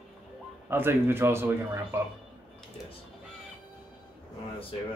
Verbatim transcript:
I'll take the control so we can wrap up. Yes. I'm gonna save it.